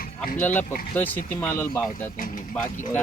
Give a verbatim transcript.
आपल्याला फक्त शेतीमालाला भाव देतात, बाकी काय